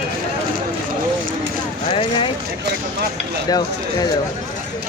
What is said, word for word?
দাও দাও